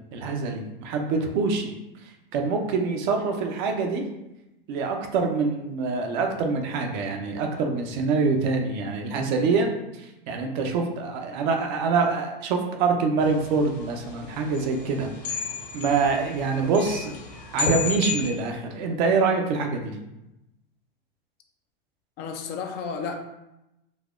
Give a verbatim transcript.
الهزلي، ما حبيتهوش. كان ممكن يصرف الحاجة دي لأكتر من لأكتر من حاجة، يعني أكتر من سيناريو تاني. يعني الهزلية، يعني أنت شفت، أنا أنا شفت أرك المارين فورد مثلا، حاجة زي كده، ما يعني بص عجبنيش من الآخر. أنت إيه رأيك في الحاجة دي؟ انا الصراحه لا،